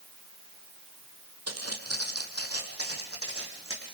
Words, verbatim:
(no speech)